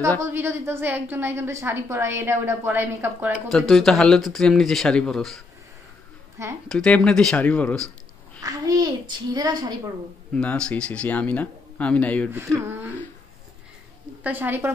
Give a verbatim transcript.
couple video দিতেছে একজন একজনের শাড়ি পরায় এটা ওটা পরায় মেকআপ করায় তো তুই তো হালে তো তুই এমনি যে শাড়ি পরছ হ্যাঁ তুই তো এমনি যে শাড়ি পরছ আরে ছেলেরা শাড়ি পরবো না সি সি সি আমি না আমি না এর ভিতরে তা শাড়ি